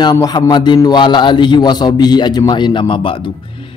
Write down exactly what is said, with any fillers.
Muhammadin wa ala alihi wa sahbihi ajmain amma ba'du.